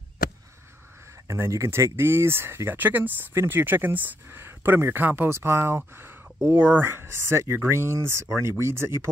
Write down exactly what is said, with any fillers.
And then you can take these, if you got chickens, feed them to your chickens, put them in your compost pile, or set your greens or any weeds that you pull